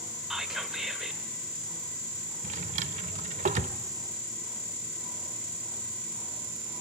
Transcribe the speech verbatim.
I can't hear me.